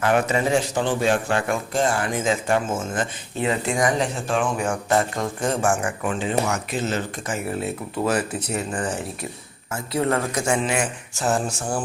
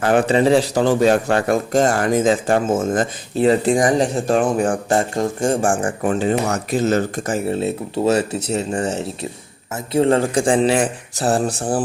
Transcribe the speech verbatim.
അറുപത്തിരണ്ട് ലക്ഷത്തോളം ഉപയോക്താക്കൾക്ക് ആണ് ഇതെത്താൻ പോകുന്നത്. ഇരുപത്തിനാല് ലക്ഷത്തോളം ഉപയോക്താക്കൾക്ക് ബാങ്ക് അക്കൗണ്ടിലും ബാക്കിയുള്ളവർക്ക് കൈകളിലേക്കും തുക എത്തിച്ചേരുന്നതായിരിക്കും. ബാക്കിയുള്ളവർക്ക് തന്നെ സഹകരണ സംഘം